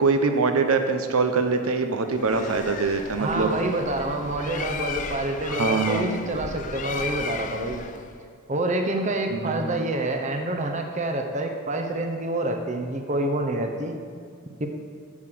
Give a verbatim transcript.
कोई भी modded app install कर लेते हैं, ये बहुत ही बड़ा फ़ायदा दे देता है हाँ मतलब। वही बता रहा हूँ, मॉडेल आप अगर पा लेते हैं तो हाँ, आप कोई भी हाँ। चीज़ चला सकते हो, मैं वही बता रहा था भाई। और एक इनका एक फायदा ये हम्म, है, एंड्रॉइड है ना, क्या रहता है, एक प्राइस रेंज की वो रहती है इनकी, कोई वो नहीं रहती कि